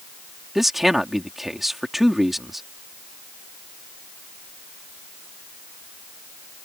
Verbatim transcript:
This cannot be the case for two reasons.